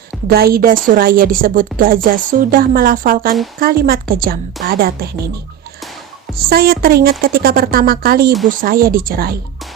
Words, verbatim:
Gaida Suraya disebut Gaza sudah melafalkan kalimat kejam pada Teh Nini. Saya teringat ketika pertama kali ibu saya dicerai.